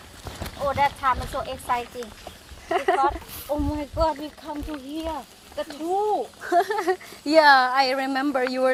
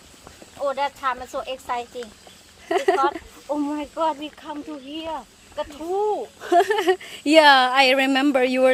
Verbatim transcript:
Oh, that time is so exciting because oh my God, we come to here. The two. Yeah, I remember you were